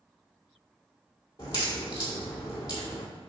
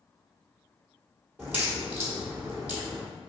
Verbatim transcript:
(no speech)